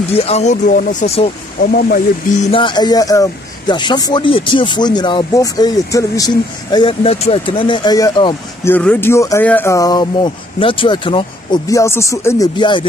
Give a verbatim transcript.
di ahodo no so so omama ye bi na eye um ya shafo di etiefo nyina both eye television eye network na ne eye um ye radio eye um network no obi aso so enya bi